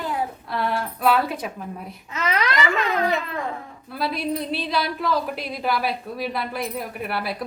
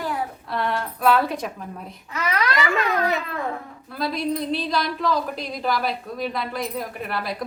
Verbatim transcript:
వాళ్ళకే చెప్పమని మరి. మరి నీ దాంట్లో ఒకటి ఇది డ్రాబ్యాక్, వీడి దాంట్లో ఇది ఒకటి డ్రాబ్యాక్.